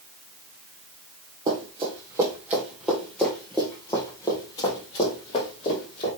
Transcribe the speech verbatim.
(no speech)